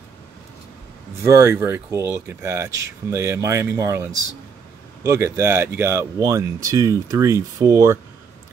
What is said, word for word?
Very, very cool looking patch from the Miami Marlins. Look at that. You got one, two, three, four,